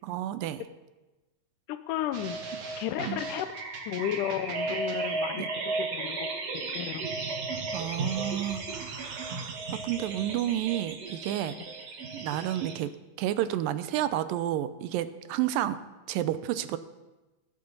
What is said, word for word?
어 네. 쪼끔 계획을 세우면 오히려 운동을 많이 네. 미루게 되는 것 같기도 해요. 아. 아 근데 운동이 이게 나름 이렇게 계획을 좀 많이 세워 놔도 이게 항상 제 목표치보